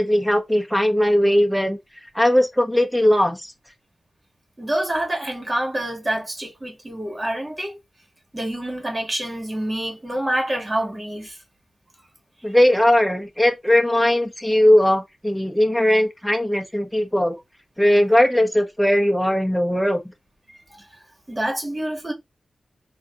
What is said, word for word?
Really helped me find my way when I was completely lost. Those are the encounters that stick with you, aren't they? The human connections you make, no matter how brief. They are. It reminds you of the inherent kindness in people, regardless of where you are in the world. That's beautiful.